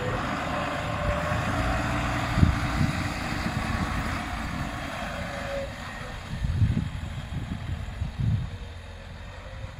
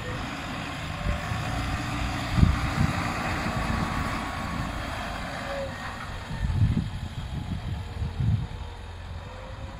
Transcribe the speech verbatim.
(no speech)